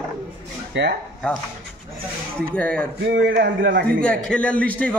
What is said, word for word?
কে হ্যাঁ তুই তুই এটা হান দিলা না তুই খেলার লিস্টেই